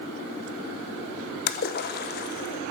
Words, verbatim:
(no speech)